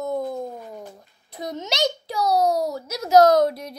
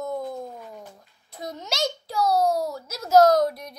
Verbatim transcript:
Tomato. There we go, dude.